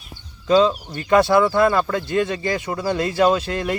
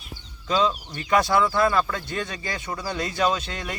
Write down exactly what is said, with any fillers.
કે વિકાસ સારો થાય અને આપણે જે જગ્યાએ છોડને લઈ જાવ છે એ લઈ